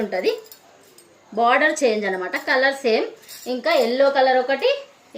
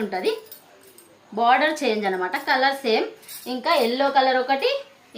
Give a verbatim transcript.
ఉంటుంది. Border change అనమాట, colour same. ఇంకా ఎల్లో కలర్ ఒకటి,